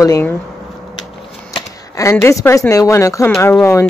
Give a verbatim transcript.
and this person, they want to come around